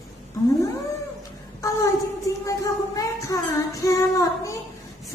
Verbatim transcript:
อืมอร่อยจริงๆเลยค่ะคุณแม่ค่ะแครอทนี่